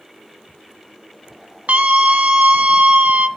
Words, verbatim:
(no speech)